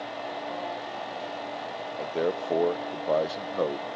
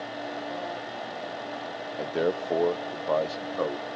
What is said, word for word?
and therefore comprising hope,